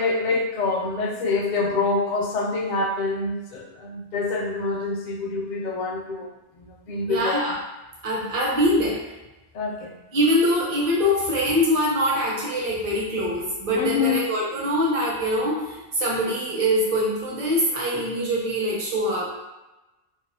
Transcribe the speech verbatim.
Like, um, let's say if they're broke or something happens, uh, there's an emergency, would you be the one to, you know, be with Yeah, them? yeah. I've, I've been there. Okay. Even though even though friends were not actually like very close, but then when I got to know that you know somebody is going through this, I immediately like show up.